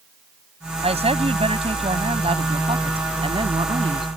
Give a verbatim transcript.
I said you'd better take your hand out of your pocket, and then your earnings.